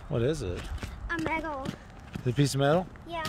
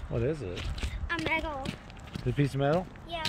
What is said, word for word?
What is it? A metal. The piece of metal? Yeah.